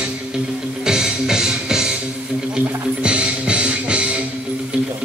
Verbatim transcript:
(no speech)